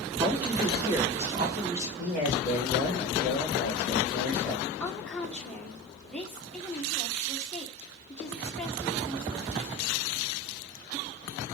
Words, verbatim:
How can you hear? Often use me as the one and the other like On the contrary, this is an intellectual state because expressing